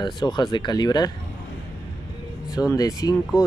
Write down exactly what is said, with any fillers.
Las hojas de calibrar son de cinco